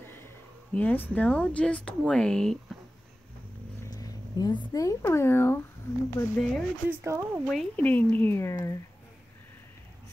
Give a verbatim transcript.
Yes, they'll just wait. Yes, they will. But they're just all waiting here.